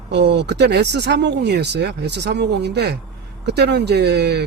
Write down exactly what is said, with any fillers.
어 그때는 에스 삼백오십이었어요. 에스 삼백오십인데 그때는 이제